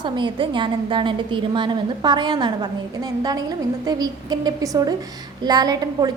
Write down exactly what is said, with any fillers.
സമയത്ത് ഞാൻ എന്താണ് എൻ്റെ തീരുമാനമെന്ന് പറയാമെന്നാണ് പറഞ്ഞിരിക്കുന്നത്. എന്താണെങ്കിലും ഇന്നത്തെ വീക്കെൻഡ് എപ്പിസോഡ് ലാലേട്ടൻ പൊളി